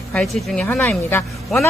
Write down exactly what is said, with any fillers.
갈치 중에 하나입니다. 워낙